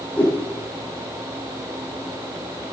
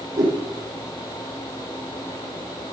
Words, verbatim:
(no speech)